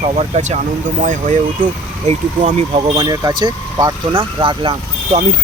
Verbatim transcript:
সবার কাছে আনন্দময় হয়ে উঠুক, এইটুকু আমি ভগবানের কাছে প্রার্থনা রাখলাম। তো আমি